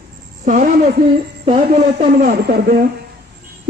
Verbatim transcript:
ਸਾਰਿਆਂ ਨੂੰ ਅਸੀਂ ਤਹਿ ਦਿਲੋਂ ਧੰਨਵਾਦ ਕਰਦੇ ਹਾਂ।